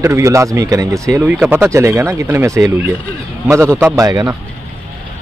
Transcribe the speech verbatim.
Interview लाजमी करेंगे, cell हुई का पता चलेगा ना कितने में सेल हुई है, मज़ा तो तब आएगा ना।